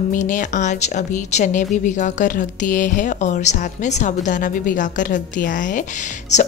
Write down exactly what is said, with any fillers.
Mummy ने आज अभी चने भी भिगा कर रख दिए हैं और साथ में साबूदाना भी भिगा कर रख दिया है। सो